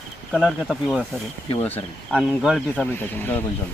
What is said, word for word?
colour घेता पिवळसर आहे पिवळसर आहे आणि गळ बी चालू आहे त्याच्यामध्ये गळ पण चालू